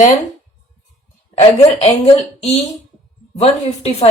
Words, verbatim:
Then अगर angle E one fifty-five